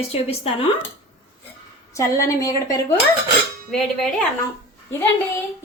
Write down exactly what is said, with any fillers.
చూపిస్తాను. చల్లని మీగడ పెరుగు, వేడి వేడి అన్నం. ఇదండి